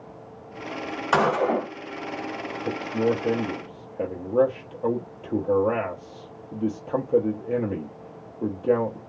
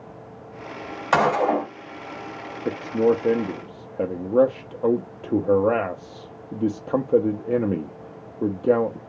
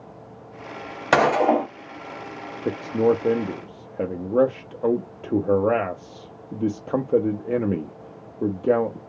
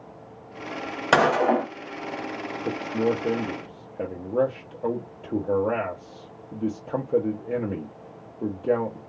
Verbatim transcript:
Its North Enders, having rushed out to harass the discomfited enemy, were gallantly